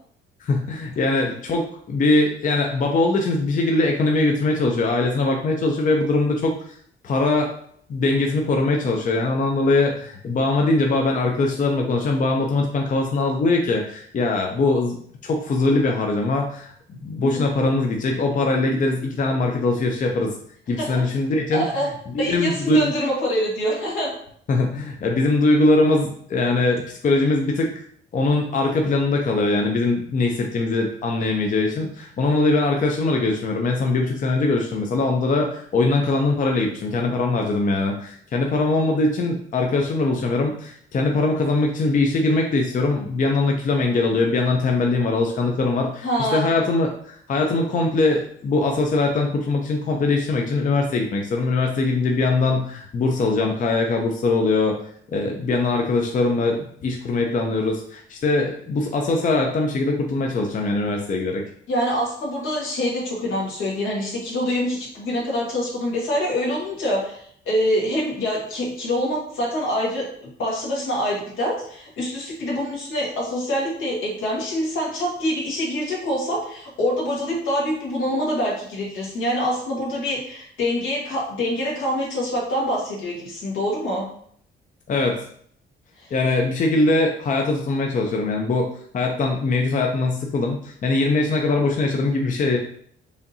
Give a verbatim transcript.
Yani çok bir yani baba olduğu için bir şekilde ekonomiye götürmeye çalışıyor. Ailesine bakmaya çalışıyor ve bu durumda çok para dengesini korumaya çalışıyor. Yani ondan dolayı babama deyince baba ben arkadaşlarımla konuşuyorum. Babam otomatikman kafasına algılıyor ki ya bu çok fuzuli bir harcama. Boşuna paramız gidecek. O parayla gideriz iki tane market alışverişi yaparız gibisinden düşündüğü için bizim Yarısını du- döndürüm o parayla diyor. ya bizim duygularımız yani psikolojimiz bir tık onun arka planında kalıyor yani bizim ne hissettiğimizi anlayamayacağı için. Ondan dolayı ben arkadaşlarımla da görüşmüyorum. En son bir buçuk sene önce görüştüm mesela. Onda da oyundan kazandığım parayla gitmişim. Kendi paramla harcadım yani. Kendi param olmadığı için arkadaşlarımla buluşamıyorum. Kendi paramı kazanmak için bir işe girmek de istiyorum. Bir yandan da kilom engel oluyor. Bir yandan tembelliğim var, alışkanlıklarım var. İşte Ha. hayatımı hayatımı komple bu asosyal hayattan kurtulmak için, komple değiştirmek için üniversiteye gitmek istiyorum. Üniversiteye gidince bir yandan burs alacağım. K Y K bursları oluyor. Ee, Bir yandan arkadaşlarımla iş kurmayı planlıyoruz. İşte bu asosyal hayattan bir şekilde kurtulmaya çalışacağım yani üniversiteye giderek. Yani aslında burada şey de çok önemli söylediğin hani işte kiloluyum hiç bugüne kadar çalışmadım vesaire öyle olunca e, hem ya ki, kilo olmak zaten ayrı başlı başına ayrı bir dert. Üst üstlük bir de bunun üstüne asosyallik de eklenmiş. Şimdi sen çat diye bir işe girecek olsan orada bocalayıp daha büyük bir bunalıma da belki girebilirsin. Yani aslında burada bir dengeye ka- dengede kalmaya çalışmaktan bahsediyor gibisin, doğru mu? Evet. Yani bir şekilde hayata tutunmaya çalışıyorum yani bu hayattan, mevcut hayatımdan sıkıldım. Yani yirmi yaşına kadar boşuna yaşadım gibi bir şey